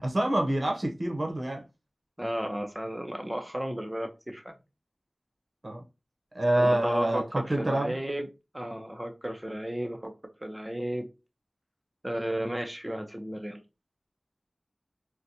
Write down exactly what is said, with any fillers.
اصلا ما بيلعبش كتير برضه يعني. اه اه فعلا مؤخرا بيلعب كتير فعلا. اه استنى طب آه، افكر تحط في انت لاعب. لعيب، اه افكر في لعيب افكر في لعيب. آه ماشي، في واحد في دماغي.